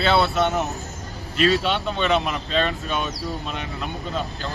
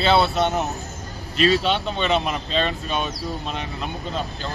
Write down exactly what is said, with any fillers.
పర్యవసానం జీవితాంతం కూడా మన పేరెంట్స్ కావచ్చు, మన నమ్ముకున్న